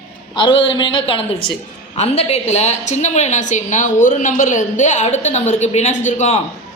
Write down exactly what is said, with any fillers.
அறுபது நிமிடங்கள் கடந்துருச்சு. அந்த டயத்தில் சின்ன மொழி என்ன செய்யும்னா ஒரு நம்பர்லேருந்து அடுத்த நம்பருக்கு இப்படி என்ன செஞ்சுருக்கோம்,